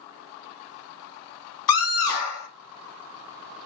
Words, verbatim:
(no speech)